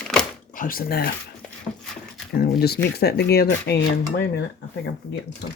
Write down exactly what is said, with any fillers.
close enough. And then we'll just mix that together. And wait a minute, I think I'm forgetting something.